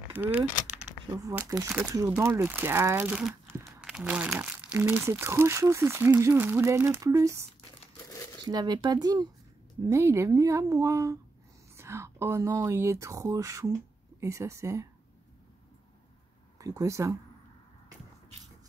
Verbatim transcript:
peu. Je vois que je suis pas toujours dans le cadre. Voilà. Mais c'est trop chaud, c'est celui que je voulais le plus. Je l'avais pas dit, mais il est venu à moi. Oh non, il est trop chou. Et ça c'est... C'est quoi ça?